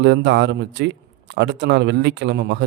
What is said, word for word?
இருந்து ஆரம்பித்து அடுத்த நாள் வெள்ளிக்கிழமை மக